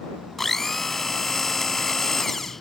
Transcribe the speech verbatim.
(no speech)